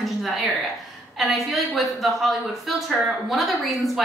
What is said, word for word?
attention to that area. And I feel like with the Hollywood filter, one of the reasons why